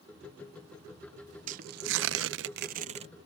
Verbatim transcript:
(no speech)